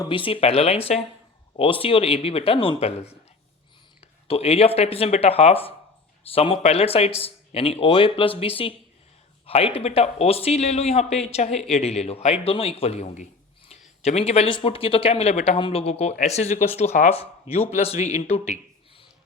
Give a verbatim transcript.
B C parallel lines है, ओ सी और A B बेटा नॉन पैरेलल है। तो एरिया ऑफ ट्रेपेजियम बेटा half sum of parallel sides यानी ओ ए प्लस बी सी। हाइट बेटा ओ सी ले लो यहाँ पे चाहे ए डी ले लो, हाइट दोनों इक्वल ही होंगी। जब इनकी वैल्यूज पुट की तो क्या मिला बेटा हम लोगों को, S is equal to half you plus we into T.